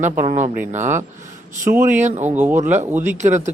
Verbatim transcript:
என்ன பண்ணணும் அப்படின்னா, சூரியன் உங்கள் ஊரில் உதிக்கிறதுக்கு